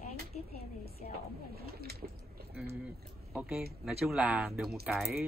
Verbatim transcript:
Án tiếp theo thì sẽ ổn rồi. Ừ, ok, nói chung là được một cái